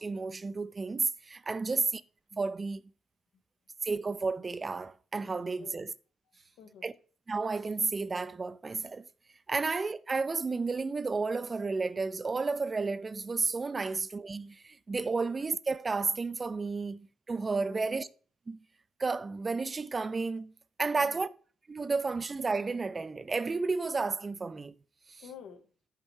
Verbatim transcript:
emotion to things and just see them for the sake of what they are and how they exist. Mhm. And now I can say that about myself. And I, I was mingling with all of our relatives. All of our relatives were so nice to me. They always kept asking for me to her, where is she? Co- When is she coming? And that's what happened to the functions I didn't attend it. Everybody was asking for me. Mm.